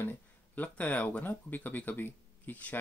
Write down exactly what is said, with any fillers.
लगता है होगा ना आपको भी कभी कभी कि शायद